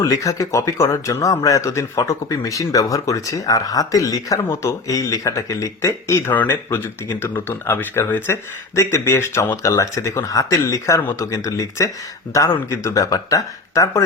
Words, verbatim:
লেখাকে কপি করার জন্য আমরা এতদিন ফটোকপি মেশিন ব্যবহার করেছি, আর হাতে লেখার মতো এই লেখাটাকে লিখতে এই ধরনের প্রযুক্তি কিন্তু নতুন আবিষ্কার হয়েছে। দেখতে বেশ চমৎকার লাগছে, দেখুন হাতের লেখার মতো কিন্তু লিখছে, দারুণ কিন্তু ব্যাপারটা। তারপরে